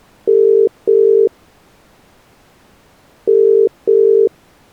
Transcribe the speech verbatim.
(no speech)